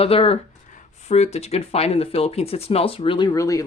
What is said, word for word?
Another fruit that you can find in the Philippines. It smells really, really